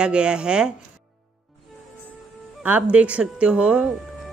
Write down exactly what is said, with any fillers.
गया है। आप देख सकते हो